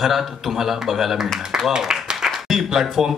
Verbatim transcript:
घरात तुम्हाला बघायला मिळणार. वा वा. ही प्लॅटफॉर्म